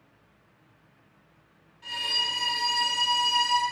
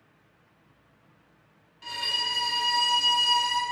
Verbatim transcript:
(no speech)